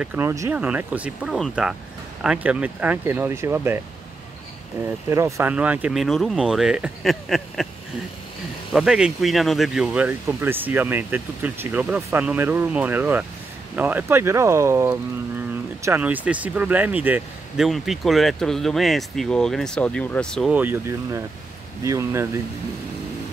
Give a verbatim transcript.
La tecnologia non è così pronta, anche, a anche no, dice vabbè, eh, però fanno anche meno rumore. Vabbè che inquinano di più complessivamente tutto il ciclo, però fanno meno rumore, allora no. E poi però hanno gli stessi problemi di un piccolo elettrodomestico, che ne so, di un rasoio, di un, di un di,